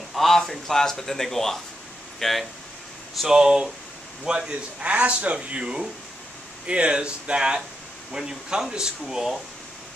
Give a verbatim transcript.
off in class, but then they go off. Okay? So what is asked of you is that when you come to school,